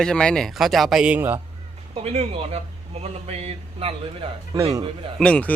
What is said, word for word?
ใช่ไหมเนี่ยเขาจะเอาไปเองเหรอต้องไปนึ่งก่อนครับมันมันไปนั่นเลยไม่ได้หนึ่งหนึ่งคือ